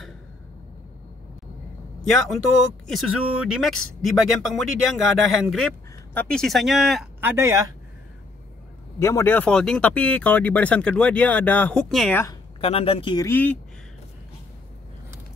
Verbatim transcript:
Ya, untuk Isuzu D-Max di bagian pengemudi dia nggak ada hand grip, tapi sisanya ada ya. Dia model folding, tapi kalau di barisan kedua dia ada hooknya ya, kanan dan kiri.